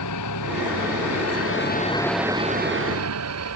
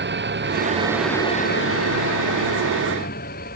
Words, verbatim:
(no speech)